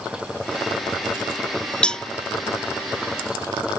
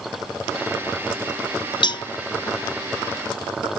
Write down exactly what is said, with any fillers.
(no speech)